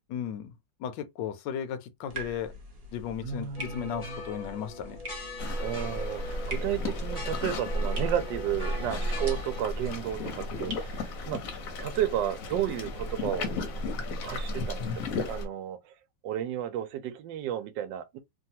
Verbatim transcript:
うん、ま、結構それがきっかけで、自分をみつめ見つめ直すことになりましたね。ああ、具体的に例えばそのネガティブな思考とか言動とかって、ま、例えばどういう言葉を発してたんですか？あの、俺にはどうせできねえよみたいな、